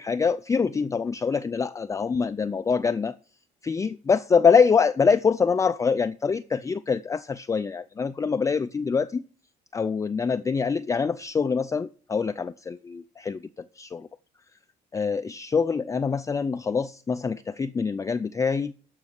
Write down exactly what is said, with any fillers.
حاجة، في روتين طبعًا مش هاقول لك إن لأ، ده هم ده الموضوع جنة فيه، بس بالاقي وق بالاقي فرصة إن أنا أعرف أغ يعني طريقة تغييره كانت أسهل شوية يعني، إن أنا كل أمّا بالاقي روتين دلوقتي أو إن أنا الدنيا قلِّت يعني أنا في الشغل مثلًا هاقول لك على مثال حلو جدًا في الشغل برضه، آآ الشغل أنا مثلًا خلاص مثلًا اكتفيت من المجال بتاعي